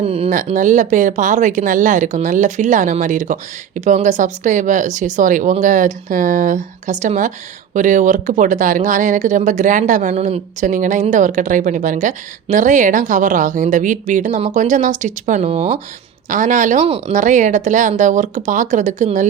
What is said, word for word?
நல்ல பேர் பார்வைக்கு நல்லா இருக்கும், நல்ல ஃபில் ஆன மாதிரி இருக்கும். இப்போ உங்கள் சப்ஸ்கிரைபர் சாரி உங்கள் கஸ்டமர் ஒரு ஒர்க்கு போட்டு தாருங்க, ஆனால் எனக்கு ரொம்ப கிராண்டாக வேணும்னு சொன்னீங்கன்னா இந்த ஒர்க்கை ட்ரை பண்ணி பாருங்கள். நிறைய இடம் கவர் ஆகும். இந்த வீட் பீடு நம்ம கொஞ்சம் தான் ஸ்டிச் பண்ணுவோம், ஆனாலும் நிறைய இடத்துல அந்த ஒர்க்கு பார்க்குறதுக்கு நல்ல